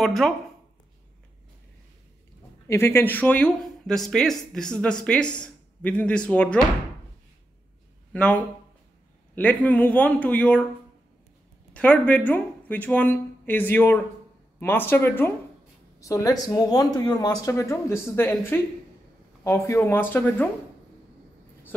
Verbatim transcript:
drop. If I can show you the space, this is the space within this wardrobe. Now let me move on to your third bedroom, which one is your master bedroom. So let's move on to your master bedroom. This is the entry of your master bedroom.